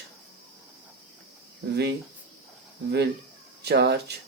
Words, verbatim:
we will charge